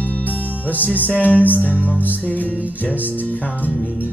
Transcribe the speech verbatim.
Well, she says they're mostly just to calm me